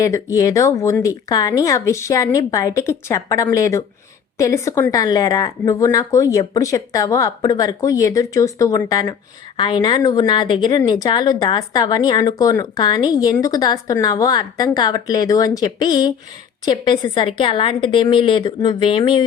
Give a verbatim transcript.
లేదు, ఏదో ఉంది, కానీ ఆ విషయాన్ని బయటికి చెప్పడం లేదు. తెలుసుకుంటాను లేరా, నువ్వు నాకు ఎప్పుడు చెప్తావో అప్పటి వరకు ఎదురు చూస్తూ ఉంటాను. అయినా నువ్వు నా దగ్గర నిజాలు దాస్తావని అనుకోను, కానీ ఎందుకు దాస్తున్నావో అర్థం కావట్లేదు అని చెప్పి చెప్పేసేసరికి అలాంటిదేమీ లేదు, నువ్వేమీ